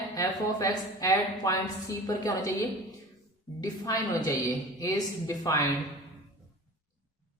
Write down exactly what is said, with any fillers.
F of x eight point सी पर क्या होना चाहिए, डिफाइन होना चाहिए, इज डिफाइंड